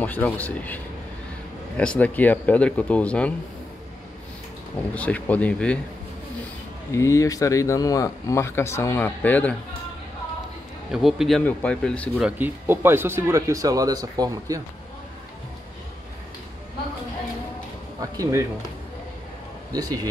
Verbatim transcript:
Vou mostrar a vocês. Essa daqui é a pedra que eu estou usando, como vocês podem ver. E eu estarei dando uma marcação na pedra. Eu vou pedir a meu pai para ele segurar aqui. Ô pai, só segura aqui o celular dessa forma aqui, ó. Aqui mesmo, desse jeito.